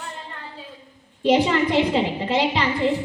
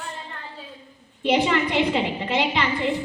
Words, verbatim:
Yes, answer is correct. The correct answer is